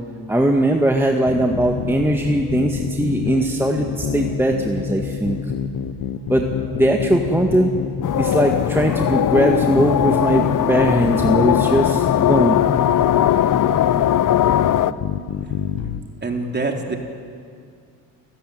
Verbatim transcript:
I remember I had like about energy density in solid state batteries, I think. But the actual content is like trying to grab smoke with my bare hands, you know, it's just gone. And that's the